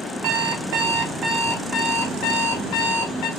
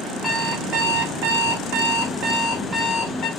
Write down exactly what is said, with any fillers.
(no speech)